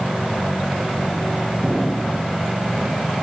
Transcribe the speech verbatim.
(no speech)